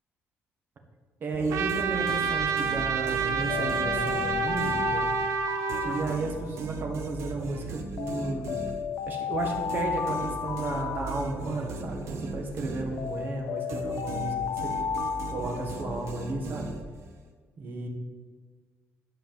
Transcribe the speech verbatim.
É, e tem também a questão acho que da comercialização da música, e aí as pessoas acabam fazendo a música por. Acho que, eu acho que perde aquela questão da, da alma humana, sabe? Quando você tá escrevendo um poema ou escrevendo uma música, você coloca a sua alma ali, sabe? E